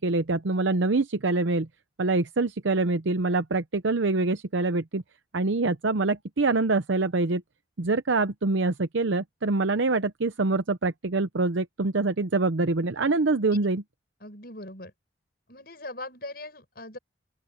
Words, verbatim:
केले. त्यातनं मला नवीन शिकायला मिळेल. मला एक्सेल शिकायला मिळतील. मला प्रॅक्टिकल वेगवेगळे शिकायला भेटतील आणि याचा मला किती आनंद असायला पाहिजे. जर का तुम्ही असं केलं, तर मला नाही वाटत, की समोरचा प्रॅक्टिकल प्रोजेक्ट तुमच्यासाठी जबाबदारी बनेल. आनंदच देऊन जाईल. अगदी बरोबर. म्हणजे जबाबदारी